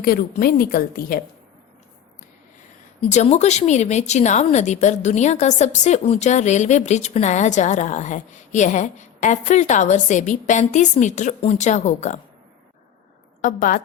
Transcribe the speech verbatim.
के रूप में निकलती है। जम्मू कश्मीर में चिनाब नदी पर दुनिया का सबसे ऊंचा रेलवे ब्रिज बनाया जा रहा है। यह एफिल टावर से भी पैंतीस मीटर ऊंचा होगा। अब बात